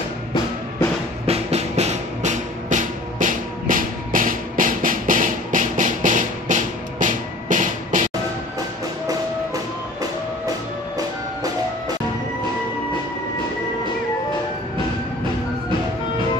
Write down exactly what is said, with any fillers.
(no speech)